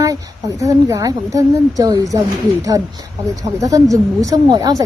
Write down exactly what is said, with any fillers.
hoặc vị thao thân gái, hoặc vị thao thân trời rồng thủy thần, hoặc vị thao thân rừng núi sông ngòi ao rạch